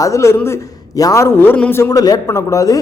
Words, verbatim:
அதிலிருந்து யாரும் ஒரு நிமிஷம் கூட லேட் பண்ணக்கூடாது.